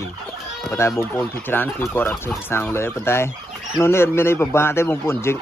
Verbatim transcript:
và tại bông bồn thì trán cứ có đặt số sang lấy và tại nó nên bên đây bà ba tới bông bồn dính